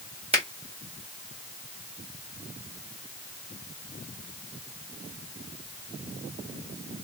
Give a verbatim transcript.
(no speech)